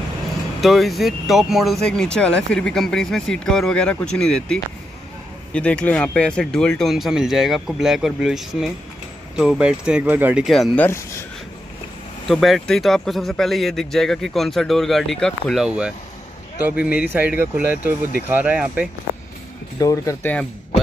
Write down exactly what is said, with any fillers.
तो इसे top model से एक नीचे वाला है, फिर भी कंपनी इसमें सीट कवर वगैरह कुछ नहीं देती। ये देख लो यहाँ पे ऐसे डुअल टोन सा मिल जाएगा आपको, ब्लैक और ब्लूइश में। तो बैठते हैं एक बार गाड़ी के अंदर। तो बैठते ही तो आपको सबसे पहले ये दिख जाएगा कि कौन सा डोर गाड़ी का खुला हुआ है। तो अभी मेरी साइड का खुला है तो वो दिखा रहा है यहाँ पे। डोर करते हैं